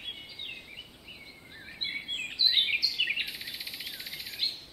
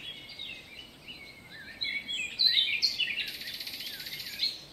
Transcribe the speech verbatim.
(no speech)